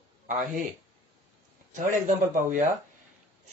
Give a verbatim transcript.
आहे. Third example पाहूया.